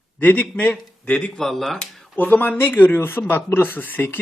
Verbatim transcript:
Dedik mi? Dedik vallahi. O zaman ne görüyorsun? Bak burası sekiz.